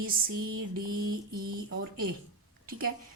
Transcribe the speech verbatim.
C D E और ए, ठीक है।